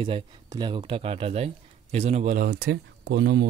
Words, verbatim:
যায় তাহলে এককটা কাটা যায়। এজন্য বলা হচ্ছে কোনো